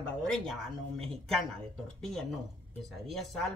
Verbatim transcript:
salvadoreña, no mexicana, de tortilla, no. Quesadilla salva.